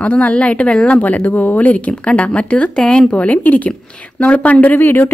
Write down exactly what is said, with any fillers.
അത് നല്ലതായിട്ട് വെള്ളം പോലെ ഇതുപോലെ ഇരിക്കും. കണ്ട, മറ്റേത് തേൻ പോലെയും ഇരിക്കും. നമ്മൾ പണ്ടൊരു വീഡിയോ